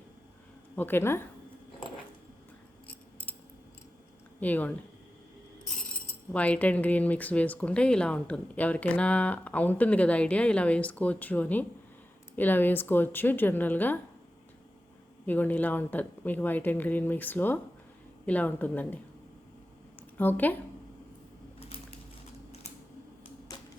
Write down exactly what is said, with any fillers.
ఓకేనా. ఇదిగోండి white and green mix వేసుకుంటే ఇలా ఉంటుంది. ఎవరికైనా ఉంటుంది కదా ఐడియా ఇలా వేసుకోవచ్చు అని, ఇలా వేసుకోవచ్చు జనరల్గా. ఇదిగోండి ఇలా ఉంటుంది మీకు వైట్ అండ్ గ్రీన్ మిక్స్లో ఇలా ఉంటుందండి. ఓకే